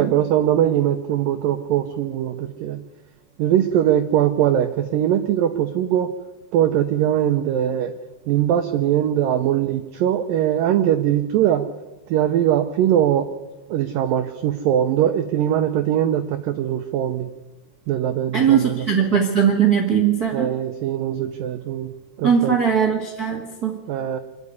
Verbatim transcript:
Però secondo me gli metti un po' troppo sugo, perché il rischio che qua, qual è? Che se gli metti troppo sugo, poi praticamente l'impasto diventa molliccio e anche addirittura ti arriva fino, diciamo, al- sul fondo e ti rimane praticamente attaccato sul fondo della, pe- E non diciamo, della... succede questo nelle mie pinze. Eh sì, non succede tu. Non Perfetto. fare lo scelto. Eh,